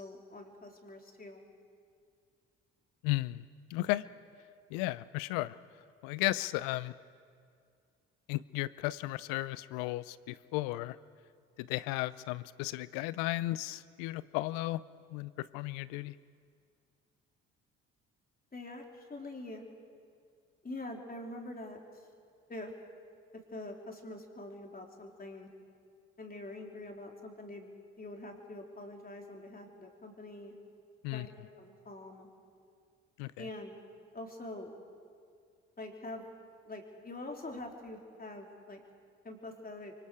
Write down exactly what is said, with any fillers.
on customers too. Mm, okay. Yeah, for sure. Well, I guess, um, in your customer service roles before, did they have some specific guidelines for you to follow when performing your duty? They actually yeah, I remember that if if the customer was calling about something and they were angry about something, they you would have to apologize on behalf of the company, try to keep Mm, them calm, okay. and also like have like you would also have to have like empathetic